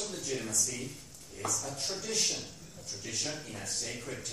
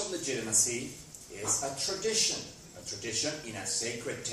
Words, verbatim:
legitimacy is a tradition, a tradition in a sacred text.